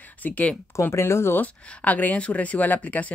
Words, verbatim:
Así que compren los dos, agreguen su recibo a la aplicación